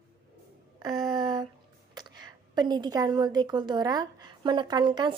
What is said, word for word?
eh, pendidikan multikultural menekankan